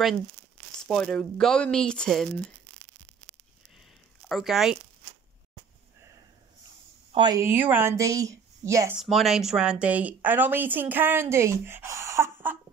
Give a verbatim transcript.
friend Spider. Go and meet him. Okay. Hi, are you Randy? Yes, my name's Randy, and I'm eating candy.